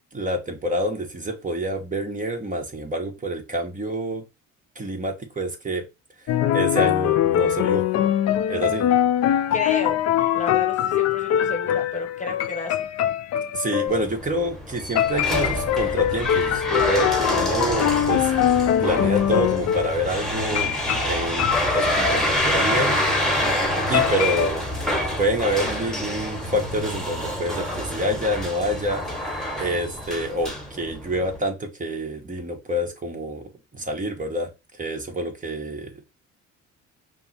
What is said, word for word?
la temporada donde sí se podía ver nieve, más sin embargo por el cambio climático es que ese año no se vio. ¿Es así? Creo, la verdad no estoy cien por ciento segura, pero creo que era así. Sí, bueno, yo creo que siempre hay como sus contratiempos, ¿verdad? Uno pues planea todo como para ver algo en tantas fechas en que la nieve, y pero pueden haber mil, mil factores en donde puede ser que si haya, no haya, este, o que llueva tanto que di, no puedas como salir, ¿verdad? Que eso fue lo que